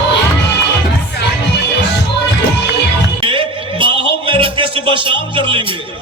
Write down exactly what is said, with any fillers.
बाहों में रखे सुबह शाम कर लेंगे।